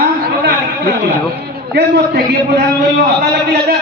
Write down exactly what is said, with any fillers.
কেন থেকে প্রধান বলল আল্লাহ কি লাগা